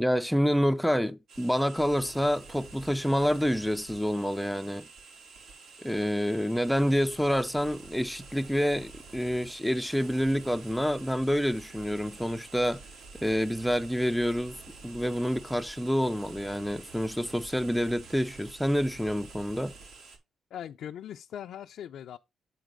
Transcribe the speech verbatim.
Ya şimdi Nurkay, bana kalırsa toplu taşımalar da ücretsiz olmalı yani. Ee, neden diye sorarsan eşitlik ve e, erişebilirlik adına ben böyle düşünüyorum. Sonuçta e, biz vergi veriyoruz ve bunun bir karşılığı olmalı yani. Sonuçta sosyal bir devlette yaşıyoruz. Sen ne düşünüyorsun bu konuda? Yani gönül ister her şey bedava.